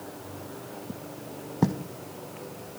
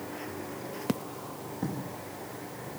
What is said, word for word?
(no speech)